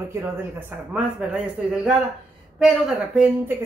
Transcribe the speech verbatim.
No quiero adelgazar más, ¿verdad? Ya estoy delgada, pero de repente que